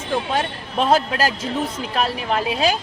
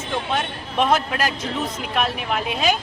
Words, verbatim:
के ऊपर बहुत बड़ा जुलूस निकालने वाले हैं।